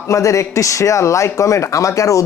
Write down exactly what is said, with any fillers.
আপনাদের একটি share, like, comment আমাকে আরো